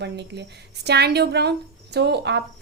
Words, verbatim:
पढ़ने के लिए। स्टैंड योर ग्राउंड, तो आप